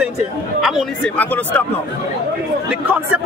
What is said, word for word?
I'm only saying, I'm going to stop now. The concept